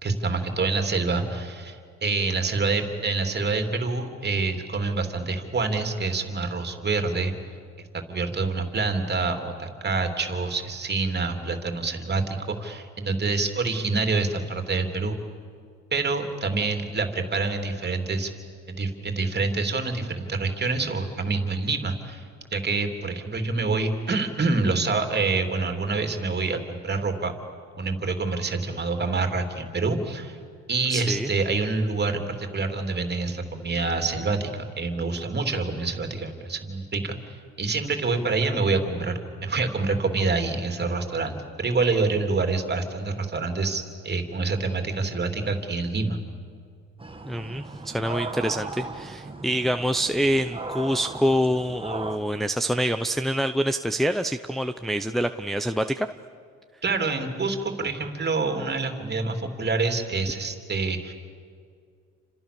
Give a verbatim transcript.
que está más que todo en la selva. Eh, en la selva de- en la selva del Perú eh, comen bastante juanes, que es un arroz verde que está cubierto de una planta, o tacacho, cecina, plátano selvático. Entonces es originario de esta parte del Perú, pero también la preparan en diferentes, en, dif- en diferentes zonas, diferentes regiones o acá mismo en Lima, ya que, por ejemplo, yo me voy, los, sába- eh, bueno, alguna vez me voy a comprar ropa, un emporio comercial llamado Gamarra aquí en Perú, y Sí. este, hay un lugar en particular donde venden esta comida selvática, que a mí me gusta mucho la comida selvática, me parece muy rica. Y siempre que voy para allá me voy a comprar, me voy a comprar comida ahí en ese restaurante. Pero igual hay varios lugares, bastantes restaurantes eh, con esa temática selvática aquí en Lima. Mm, suena muy interesante. Y digamos, en Cusco o en esa zona, digamos, ¿tienen algo en especial, así como lo que me dices de la comida selvática? Claro, en Cusco, por ejemplo, una de las comidas más populares es este